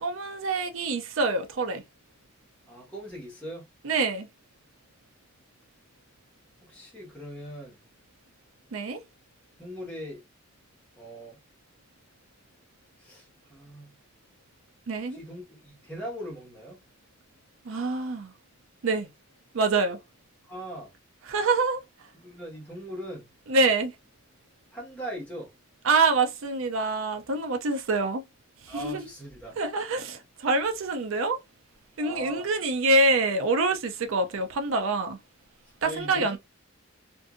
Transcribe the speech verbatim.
검은색이 있어요, 털에. 아, 검은색이 있어요? 네. 혹시 그러면 네? 동물의 어 아, 네. 혹시 동, 대나무를 먹나요? 아, 네, 맞아요. 아, 그러면 이 동물은 네. 판다이죠? 아, 맞습니다. 방금 맞추셨어요. 아, 좋습니다. 잘 맞추셨는데요? 은, 아. 은근히 이게 어려울 수 있을 것 같아요, 판다가. 딱 생각이 안